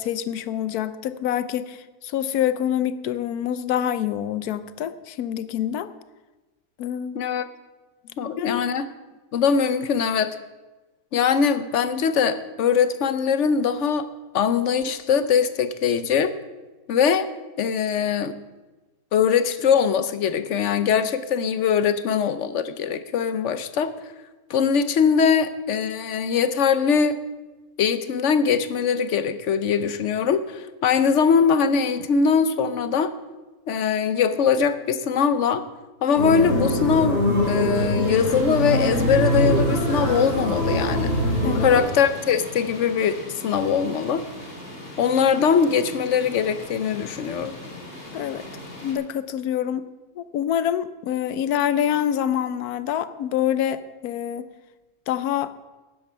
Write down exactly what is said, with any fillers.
seçmiş olacaktık. Belki sosyoekonomik durumumuz daha iyi olacaktı şimdikinden. Ee, Evet. O- Yani bu da mümkün, evet. Yani bence de öğretmenlerin daha anlayışlı, destekleyici ve eee, öğretici olması gerekiyor. Yani gerçekten iyi bir öğretmen olmaları gerekiyor en başta. Bunun için de eee, yeterli eğitimden geçmeleri gerekiyor diye düşünüyorum. Aynı zamanda hani eğitimden sonra da eee, yapılacak bir sınavla, ama böyle bu sınav eee, yazılı ve ezbere dayalı bir sınav olmamalı yani. evet. Karakter testi gibi bir sınav olmalı. Onlardan geçmeleri gerektiğini düşünüyorum. Evet, ben de katılıyorum. Umarım e, ilerleyen zamanlarda böyle e, daha